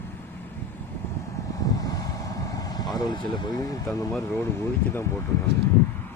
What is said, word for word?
ஆறு வழி செல்ல பகுதிக்கு தகுந்த மாதிரி ரோடு ஒதுக்கி தான் போட்டிருக்காங்க.